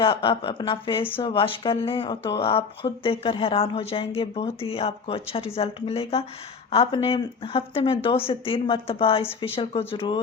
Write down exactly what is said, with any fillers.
आप अपना face wash कर लें और तो आप ख़ुद देखकर हैरान हो जाएंगे, बहुत ही आपको अच्छा रिज़ल्ट मिलेगा। आपने हफ्ते में दो से तीन मरतबा इस फेशियल को ज़रूर